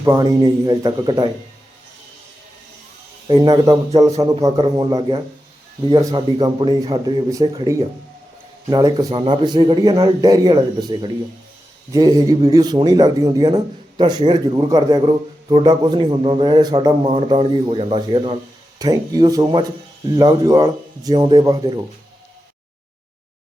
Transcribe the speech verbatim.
ਪਾਣੀ ਨੇ ਜੀ ਅਜੇ ਤੱਕ ਘਟਾਏ। ਇੰਨਾ ਕੁ ਤਾਂ ਚੱਲ ਸਾਨੂੰ ਫਕਰ ਹੋਣ ਲੱਗ ਗਿਆ ਵੀ ਯਾਰ ਸਾਡੀ ਕੰਪਨੀ ਸਾਡੇ ਪਿੱਛੇ ਖੜੀ ਆ, ਨਾਲੇ ਕਿਸਾਨਾਂ ਪਿੱਛੇ ਖੜੀ ਆ, ਨਾਲੇ ਡੈਰੀ ਵਾਲਿਆਂ ਦੇ ਪਿੱਛੇ ਖੜੀ ਆ। ਜੇ ਇਹੋ ਜਿਹੀ ਵੀਡੀਓ ਸੋਹਣੀ ਲੱਗਦੀ ਹੁੰਦੀ ਆ ਨਾ ਤਾਂ ਸ਼ੇਅਰ ਜ਼ਰੂਰ ਕਰ ਦਿਆ ਕਰੋ। ਤੁਹਾਡਾ ਕੁਝ ਨਹੀਂ ਹੁੰਦਾ ਹੁੰਦਾ, ਇਹ ਸਾਡਾ ਮਾਣ ਤਾਣ ਜੀ ਹੋ ਜਾਂਦਾ ਸ਼ੇਅਰ ਨਾਲ। Thank you so much, love you all, ਜਿਉਂਦੇ ਵਸਦੇ ਰਹੋ।